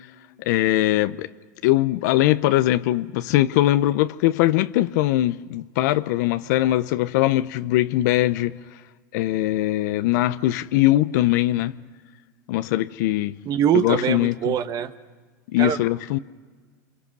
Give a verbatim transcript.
Eh, eu além, por exemplo, assim, o que eu lembro é porque faz muito tempo que eu não paro pra ver uma série, mas assim, eu gostava muito de Breaking Bad, é, Narcos e You também, né? É uma série que eu You gosto também é muito muito. boa, né? Cara, Isso, eu gosto